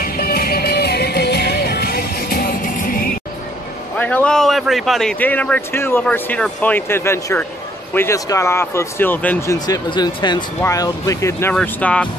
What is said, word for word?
Hi, hello everybody. Day number two of our Cedar Point adventure. We just got off of Steel Vengeance. It was intense, wild, wicked, never stopped.